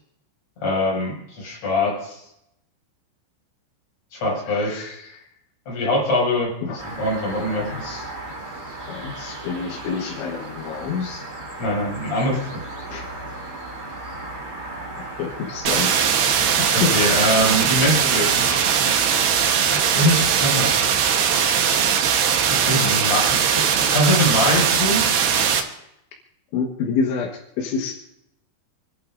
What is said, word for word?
Ähm, so schwarz, schwarz-weiß. Also die Hautfarbe des braunen Klamottenwerfers. Jetzt bin ich, bin ich eine Maus? Nein, nein, ein anderes. Okay, ähm, die Menschen wissen. Was ist denn Mais? Wie gesagt, es ist